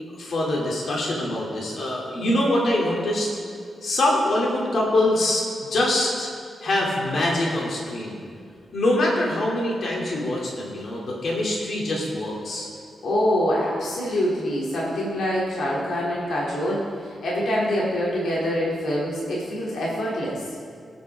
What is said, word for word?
further discussion about this. Uh, you know what I noticed? Some Bollywood couples just have magic on screen. No matter how many times you watch them, you know, the chemistry just works. Oh, absolutely. Something like Shah Rukh Khan and Kajol. Every time they appear together in films, it feels effortless.